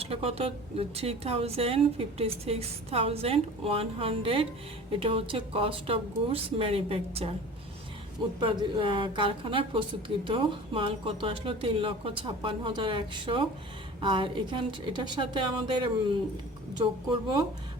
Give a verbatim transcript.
আসলে কত three thousand fifty six thousand one hundred. এটা হচ্ছে কস্ট অফ গুডস ম্যানুফ্যাকচার, উৎপাদিত কারখানায় প্রস্তুতকৃত মাল কত আসলো তিন লক্ষ ছাপ্পান্ন হাজার একশো। আর এখান এটার সাথে আমাদের যোগ করব